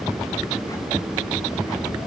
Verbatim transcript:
(no speech)